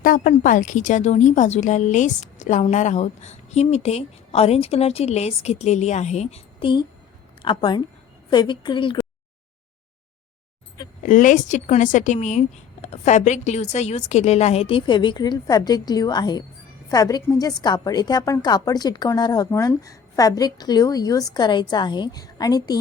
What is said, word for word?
आता आपण पालखीच्या दोन्ही बाजूला लेस लावणार आहोत. ही मी इथे ऑरेंज कलरची लेस घेतलेली आहे. ती आपण फेविक्रिल लेस चिटकवण्यासाठी मी फॅब्रिक ग्लूचा यूज केलेला आहे. ती फेविक्रिल फॅब्रिक ग्लू आहे. फॅब्रिक म्हणजेच कापड. इथे आपण कापड चिटकवणार आहोत म्हणून फॅब्रिक ग्लू यूज करायचा आहे. आणि ती